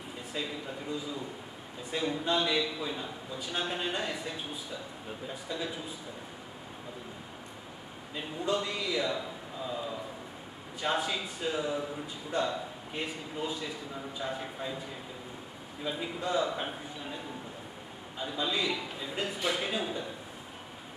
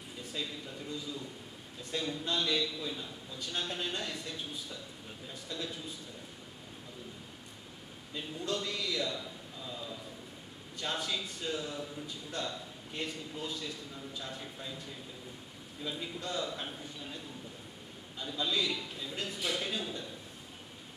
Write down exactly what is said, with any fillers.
ఎస్ఐకి ప్రతిరోజు ఎస్ఐ ఉన్నా లేకపోయినా వచ్చినాకనైనా ఎస్ఐ చూస్తారు, ఖచ్చితంగా చూస్తారు. అది నేను మూడోది ఛార్జ్ షీట్స్ గురించి కూడా కేసుని క్లోజ్ చేస్తున్నారు, ఛార్జ్ షీట్ ఫైల్ చేయట్లేదు, ఇవన్నీ కూడా కన్ఫ్యూజన్ అనేది ఉంటుంది. అది మళ్ళీ ఎవిడెన్స్ బట్టినే ఉంటుంది.